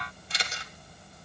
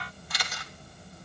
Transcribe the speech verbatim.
(no speech)